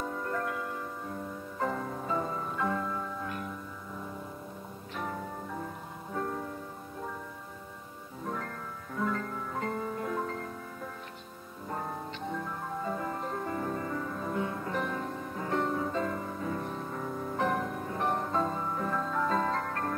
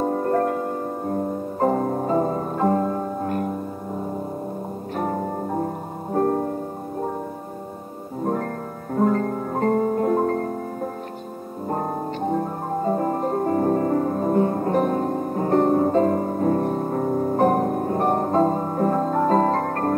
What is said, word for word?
(no speech)